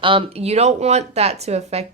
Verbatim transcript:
Um, you don't want that to affect